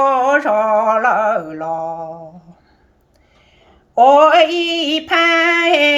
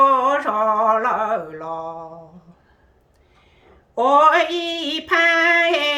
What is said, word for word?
上了了，我一盼。